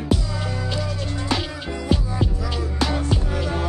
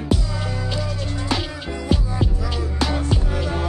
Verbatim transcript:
(no speech)